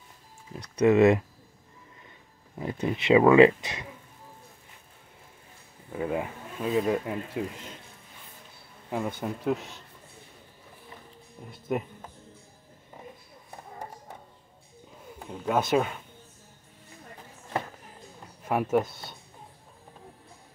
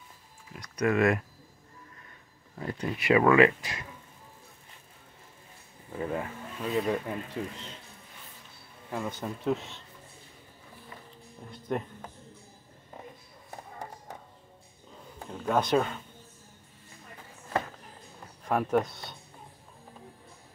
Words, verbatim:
Este de, I think, Chevrolet. Look at that. Look at the M twos. And los M twos. Este. El Gasser. Fantas.